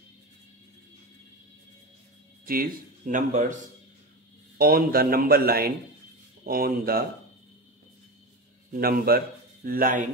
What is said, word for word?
these numbers on the number line on the number line